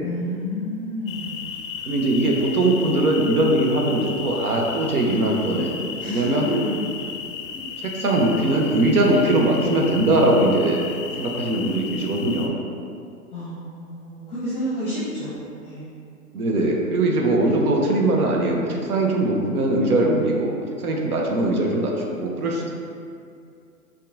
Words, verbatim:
그럼 이제 이게 보통 분들은 이런 얘기를 하면 이제 또 아 또 제 얘기를 할 거네. 왜냐면 책상 높이는 의자 높이로 맞추면 된다라고 이제 생각하시는 분들이 계시거든요. 아 그렇게 생각하기 쉽죠. 네. 네네. 그리고 이제 뭐 어느 정도 틀린 말은 아니에요. 뭐 책상이 좀 높으면 의자를 올리고 책상이 좀 낮으면 의자를 좀 낮추고 그럴 수